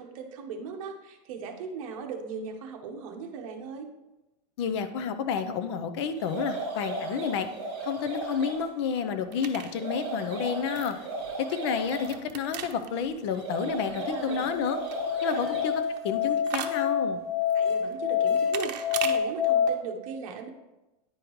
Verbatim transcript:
thông tin không bị mất đó, thì giả thuyết nào được nhiều nhà khoa học ủng hộ nhất vậy bạn ơi? Nhiều nhà khoa học các bạn ủng hộ cái ý tưởng là toàn ảnh này bạn, thông tin nó không biến mất nha mà được ghi lại trên mép ngoài lỗ đen đó. Lý thuyết này á, thì giúp kết nối cái vật lý lượng tử này bạn, là thuyết tương đối nữa, nhưng mà vẫn chưa có cách kiểm chứng chắc chắn đâu. Vậy mà vẫn chưa được kiểm chứng luôn. Nhưng mà nếu mà thông tin được ghi lại